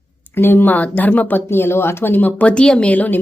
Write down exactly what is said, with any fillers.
ನಿಮ್ಮ ಧರ್ಮಪತ್ನಿಯಲ್ಲೋ ಅಥವಾ ನಿಮ್ಮ ಪತಿಯ ಮೇಲೋ